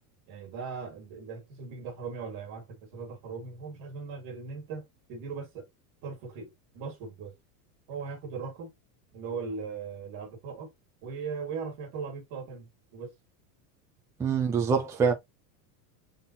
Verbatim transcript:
يعني ده اللي هيتصل بيك ده حرامي ولا هيبعت لك رسالة ده حرامي، هو مش عايز منك غير إن أنت تديله بس طرف خيط، باسورد بس. هو هياخد الرقم اللي هو ال- اللي على البطاقة، وي- ويعرف يطلع بيه بطاقة تانية وبس. امم بالظبط فعلا.